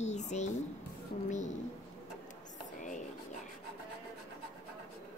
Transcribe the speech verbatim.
easy for me. So yeah.